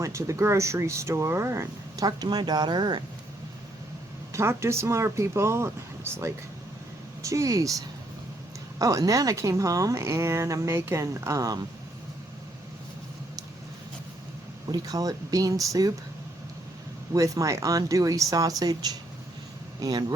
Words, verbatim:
went to the grocery store and talked to my daughter and talked to some other people. It's like, geez. Oh, and then I came home and I'm making, um, what do you call it? Bean soup with my andouille sausage and